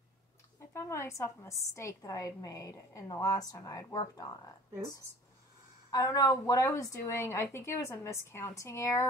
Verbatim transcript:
I found myself a mistake that I had made in the last time I had worked on it. Oops. I don't know what I was doing. I think it was a miscounting error.